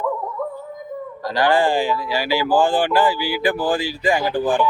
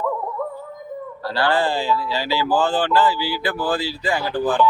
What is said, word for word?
அதனால என்னை மோதோன்னா வீட்டை மோதிட்டு அங்கிட்டு போறோம்.